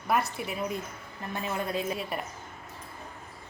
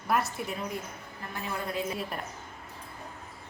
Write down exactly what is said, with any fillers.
ಬಾರಿಸ್ತಿದೆ ನೋಡಿ, ನಮ್ಮನೆ ಒಳಗಡೆ ಎಲ್ಲ ಇದೇ ಥರ.